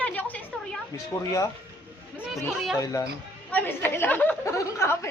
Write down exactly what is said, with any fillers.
Hindi ako sa istorya. Miss Korea? Miss Korea? Miss Thailand? Ay, Miss Thailand.